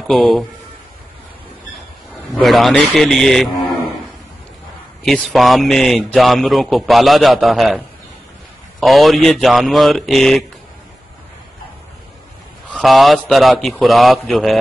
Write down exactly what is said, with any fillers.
को बढ़ाने के लिए इस फार्म में जानवरों को पाला जाता है और ये जानवर एक खास तरह की खुराक जो है